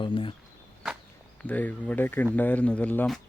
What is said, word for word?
ഇവിടെയൊക്കെ ഉണ്ടായിരുന്നു, ഇതെല്ലാം